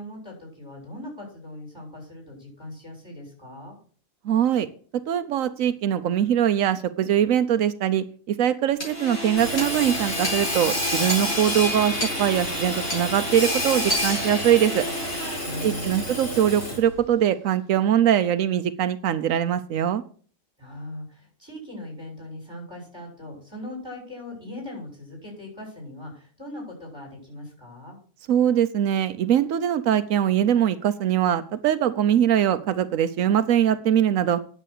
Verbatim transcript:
持ったときはどんな活動に参加すると実感しやすいですか？はい。例えば、地域のゴミ拾いや食事イベントでしたり、リサイクル施設の見学などに参加すると、自分の行動が社会や自然とつながっていることを実感しやすいです。地域の人と協力することで、環境問題をより身近に感じられますよ。ああ、地域のイベントに参加した後、その体験を家でも続けて生かすには、どんなことができますか？そうですね。イベントでの体験を家でも活かすには、例えばゴミ拾いを家族で週末にやってみるなど、